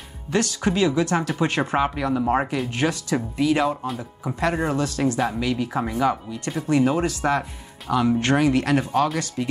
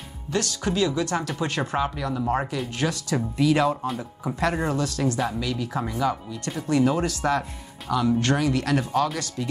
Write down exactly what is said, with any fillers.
this could be a good time to put your property on the market just to beat out on the competitor listings that may be coming up. We typically notice that um, during the end of August, beginning